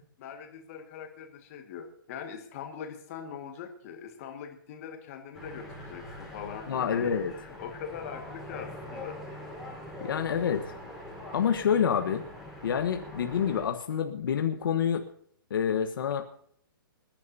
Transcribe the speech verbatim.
Merve Dizdar'ın karakteri de şey diyor. Yani İstanbul'a gitsen ne olacak ki? İstanbul'a gittiğinde de kendini de götüreceksin falan. Ha evet. O kadar haklı ki aslında. Yani evet. Ama şöyle abi. Yani dediğim gibi aslında benim bu konuyu e, sana